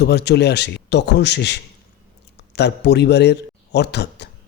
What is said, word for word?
তোবার চলে আসে তখন সে তার পরিবারের অর্থাৎ